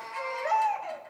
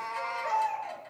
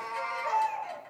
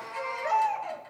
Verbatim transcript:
(no speech)